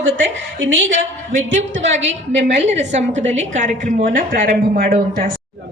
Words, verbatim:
ಹೋಗುತ್ತೆ. ಇನ್ನೀಗ ವಿದ್ಯುಕ್ತವಾಗಿ ನಿಮ್ಮೆಲ್ಲರ ಸಮ್ಮುಖದಲ್ಲಿ ಕಾರ್ಯಕ್ರಮವನ್ನ ಪ್ರಾರಂಭ ಮಾಡುವಂತ